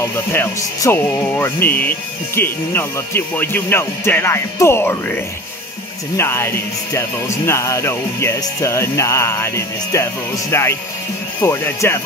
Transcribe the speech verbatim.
All the pals tore me, getting all of you, well you know that I am for it. Tonight is Devil's Night, oh yes, tonight it is Devil's Night for the devil.